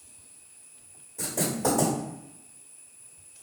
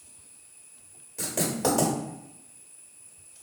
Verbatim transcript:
(no speech)